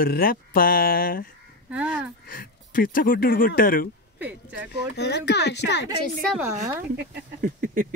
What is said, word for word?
రప్పా పిచ్చ కొట్టుడు కొట్టారు.